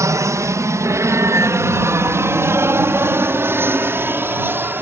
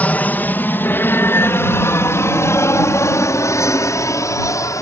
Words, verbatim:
(no speech)